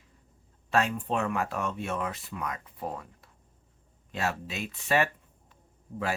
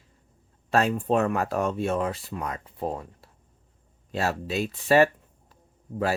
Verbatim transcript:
time format of your smartphone. You have date set, bright